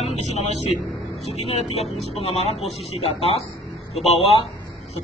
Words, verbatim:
Di sini namanya suite. Suite ini ada tiga fungsi pengamanan, posisi ke atas, ke bawah,